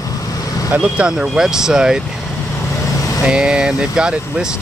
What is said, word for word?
I looked on their website and they've got it listed